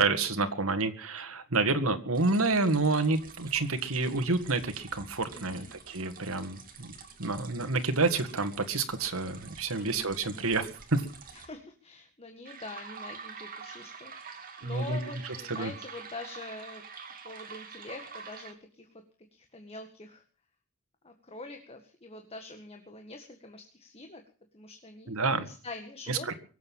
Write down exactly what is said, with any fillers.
все знакомы. Они, наверное, умные, но они очень такие уютные, такие комфортные, такие прям на- на- накидать их там, потискаться, всем весело, всем приятно. Но они, да, они мягенькие, пушистые. Но вот, Маленькие пушистые, да. знаете, вот даже по поводу интеллекта, даже вот таких вот каких-то мелких а, кроликов, и вот даже у меня было несколько морских свинок, потому что они такие Да, стайные несколько. животные.